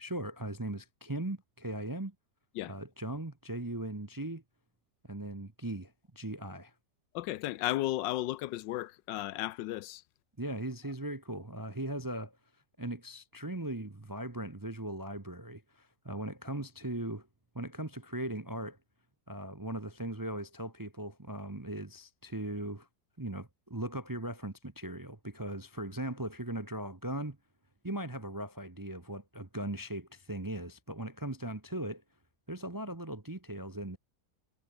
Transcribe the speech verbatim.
Sure. Uh, his name is Kim, K I M. Yeah. Uh, Jung, J U N G, and then Gi, G I. Okay, thanks. I will I will look up his work uh, after this. Yeah, he's he's very cool. Uh, he has a an extremely vibrant visual library. Uh, when it comes to when it comes to creating art, uh, one of the things we always tell people um, is to you know look up your reference material, because, for example, if you're going to draw a gun, you might have a rough idea of what a gun-shaped thing is, but when it comes down to it, there's a lot of little details in